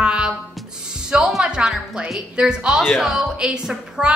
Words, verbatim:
have so much on her plate. There's also yeah. a surprise